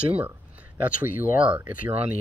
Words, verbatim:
consumer. That's what you are if you're on the